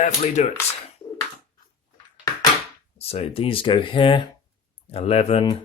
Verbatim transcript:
carefully do it. So these go here, eleven,